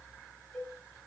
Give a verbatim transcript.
(no speech)